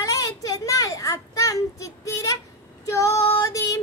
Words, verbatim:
ചെന്നാൽ അത്തം ചിത്തിര ചോദ്യം